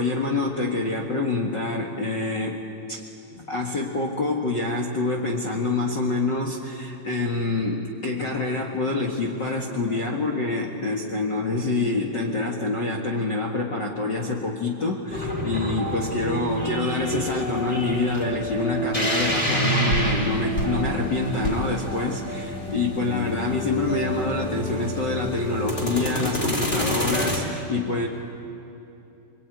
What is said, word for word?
Oye, hermano, te quería preguntar, eh, hace poco pues ya estuve pensando más o menos en qué carrera puedo elegir para estudiar, porque este, no sé si te enteraste, ¿no? Ya terminé la preparatoria hace poquito y pues quiero, quiero dar ese salto, ¿no? En mi vida de elegir una carrera de la cual no me, no me, no me arrepienta, ¿no? Después. Y pues la verdad a mí siempre me ha llamado la atención esto de la tecnología, las computadoras y pues